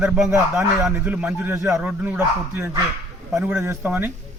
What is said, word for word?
సందర్భంగా దాన్ని ఆ నిధులు మంజూరు చేసి ఆ రోడ్డును కూడా పూర్తి చేసే పని కూడా చేస్తామని